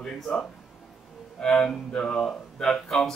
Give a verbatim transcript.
links up, and uh, that comes